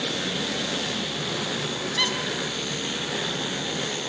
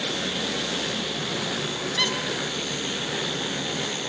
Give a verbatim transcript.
(no speech)